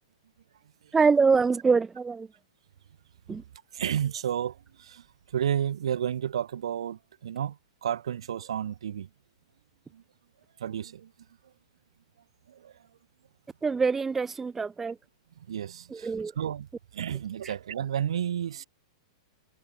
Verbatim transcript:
Hello, I'm good. How are you? So today we are going to talk about you know cartoon shows on T V. What do you say? It's a very interesting topic. Yes. Mm. So exactly when when we